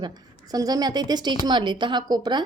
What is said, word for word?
समजा मी आता इथे स्टिच मारली तर हा कोपरा